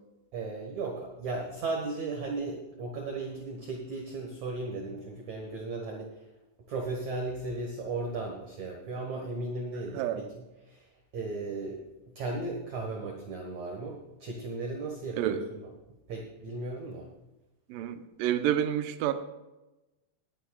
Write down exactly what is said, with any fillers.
Eee, yok. Ya, sadece, hani, o kadar ilgimi çektiği için sorayım dedim. Çünkü benim gözümden, hani, profesyonellik seviyesi oradan şey yapıyor ama eminim değilim. He. Peki, eee, kendi kahve makinen var mı? Çekimleri nasıl Evet. yapıyorsun? Pek bilmiyorum da. Hı hı. Evde benim üç tane